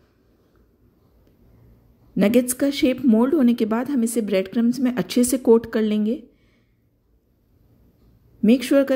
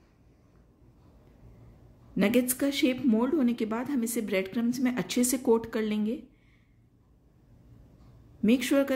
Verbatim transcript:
Nuggets का shape mould होने के बाद हम इसे ब्रेड क्रम्स में अच्छे से कोट कर लेंगे। Make sure